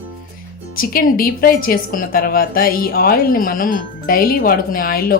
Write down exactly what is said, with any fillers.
chicken deep fry చేసుకున్న తర్వాత ఈ ఆయిల్ని మనం డైలీ వాడుకునే ఆయిల్లో